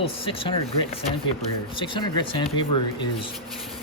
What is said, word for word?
six hundred grit sandpaper here. six hundred grit sandpaper is